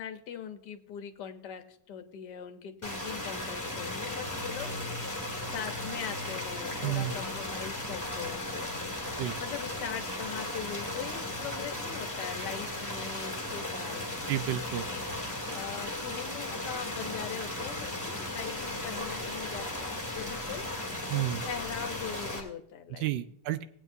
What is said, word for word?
Personality उनकी पूरी contrast होती है, उनकी थिंकिंग कॉन्ट्रास्ट होती है, बट वो लोग साथ में आते हैं, थोड़ा कॉम्प्रोमाइज़ करते हैं। तो जी, मतलब स्टार्ट कहाँ से हुई, तो ये प्रोग्रेसिव होता है लाइफ में उसके साथ। जी, बिल्कुल। शुरू में थोड़ा आप बंजारे होते हैं, बट लाइफ में कहीं ना कहीं जाके आपको भी कोई हुँ। ठहराव ज़रूरी होता है जी, लाइफ में। अल्टी